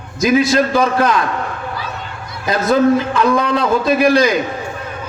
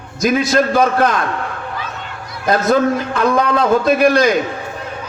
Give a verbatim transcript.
জিনিসের দরকার। একজন আল্লাহওয়ালা হতে গেলে